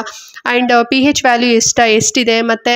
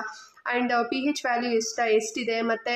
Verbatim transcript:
and P H value ಎಷ್ಟು ಎಷ್ಟಿದೆ ಮತ್ತು